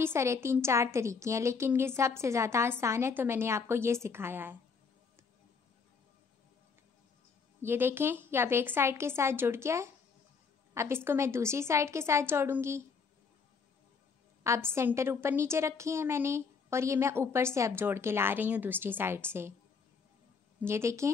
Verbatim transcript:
सारे तीन चार तरीके हैं, लेकिन ये सबसे ज़्यादा आसान है तो मैंने आपको ये सिखाया है। ये देखें, ये अब एक साइड के साथ जुड़ गया है। अब इसको मैं दूसरी साइड के साथ जोड़ूंगी। अब सेंटर ऊपर नीचे रखे हैं मैंने, और ये मैं ऊपर से अब जोड़ के ला रही हूँ दूसरी साइड से। ये देखें,